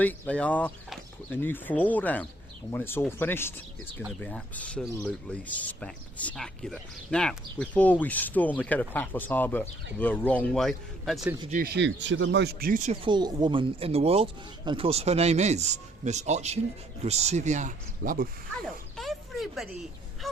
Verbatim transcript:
They are putting a new floor down, and when it's all finished, it's going to be absolutely spectacular. Now, before we storm the Quay of Paphos Harbour the wrong way, let's introduce you to the most beautiful woman in the world, and of course her name is Miss Ochin Gracivia Labouf. Hello everybody.